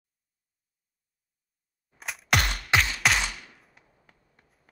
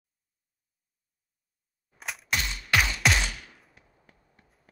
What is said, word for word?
(no speech)